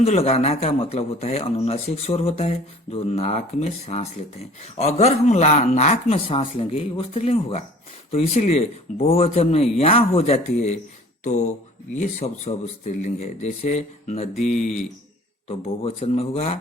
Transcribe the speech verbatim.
लगाना का मतलब होता है अनुनासिक स्वर होता है जो नाक में सांस लेते हैं। अगर हम नाक में सांस लेंगे वो स्त्रीलिंग होगा, तो इसीलिए बहुवचन में या हो जाती है तो ये सब सब स्त्रीलिंग है। जैसे नदी तो बहुवचन में होगा